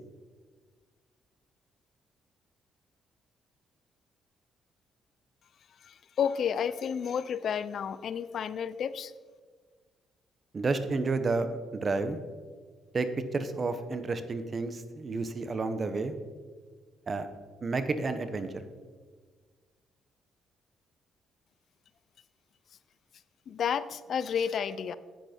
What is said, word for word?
Okay, I feel more prepared now. Any final tips? Just enjoy the drive. Take pictures of interesting things you see along the way. Uh, make it an adventure. That's a great idea.